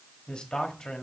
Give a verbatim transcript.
His doctrine